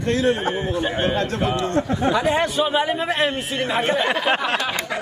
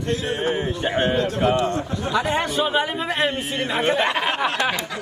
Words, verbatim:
أنا هالصومالي ما بأمسي لي معك.